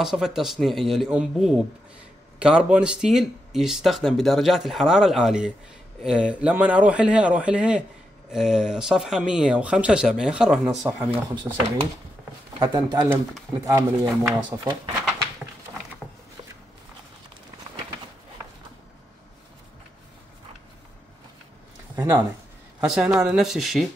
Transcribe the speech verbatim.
المواصفة التصنيعية لأنبوب كربون ستيل يستخدم بدرجات الحرارة العالية. أه لما أروح لها أروح لها أه صفحة مية وخمسة وسبعين. خلينا نروح للصفحة مية وخمسة وسبعين حتى نتعلم نتعامل ويا المواصفة. هنا هسه هنا نفس الشيء